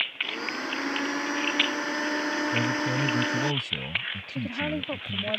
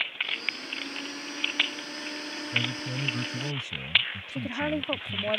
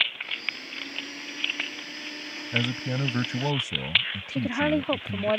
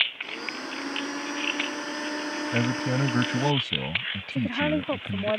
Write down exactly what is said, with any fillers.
As a piano virtuoso, a teacher, a